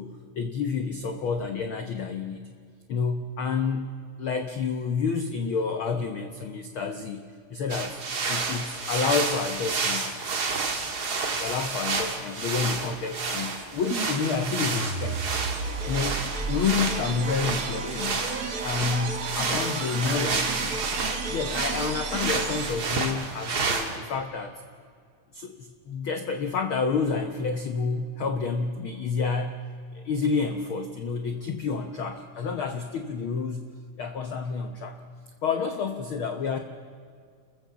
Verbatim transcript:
they give you the support and the energy that you need. You know, and like you used in your argument to Mister Z, you said that it is allowed for adjustment. It's allowed for adjustment the way the context changes. Which to me I feel is respect. You know, rules can be very important. And I want to know that yes, I, I understand your point of view as to the fact that so, despite the fact that rules are inflexible, help them to be easier, easily enforced. You know, they keep you on track. As long as you stick to the rules, you are constantly on track. But I would just love to say that we are